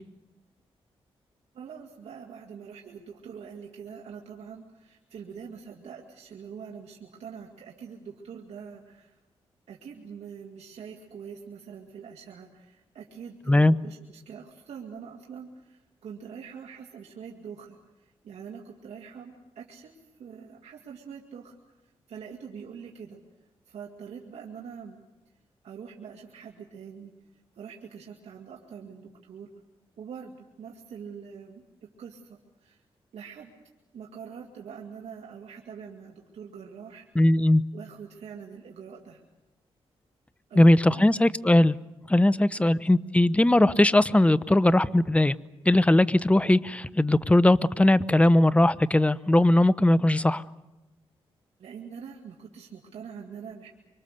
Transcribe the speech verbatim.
خلاص بقى بعد ما رُحت للدكتور وقال لي كده، أنا طبعًا في البداية ما صدّقتش، اللي هو أنا مش مقتنعة ك أكيد الدكتور ده أكيد م مش شايف كويس مثلًا في الأشعة، أكيد تمام. مش مشكلة، خصوصًا إن أنا أصلًا كنت رايحة حاسة بشوية دوخة، يعني أنا كنت رايحة أكشف آه، حاسة بشوية دوخة، فلقيته بيقول لي كده، فاضطريت بقى إن أنا أروح بقى أشوف حد تاني، فرُحت كشفت عند أكتر من دكتور، وبرضه نفس ال القصة، لحد ما قررت بقى إن أنا أروح أتابع مع دكتور جراح، إمم، إمم. وآخد فعلًا الإجراء ده. جميل. طب خلّيني أسألِك سؤال، خلّيني أسألِك سؤال، أنتِ ليه ما رُحتيش أصلًا لدكتور جراح من البداية؟ إيه اللي خلّاكِ تروحي للدكتور ده وتقتنعي بكلامه مرّة واحدة كده، رغم إن هو ممكن ما يكونش صح؟ لإن أنا ما كنتش مقتنعة إن أنا محتاجة